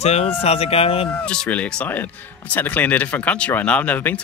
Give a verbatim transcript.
Tills, how's it going? Just really excited. I'm technically in a different country right now. I've never been to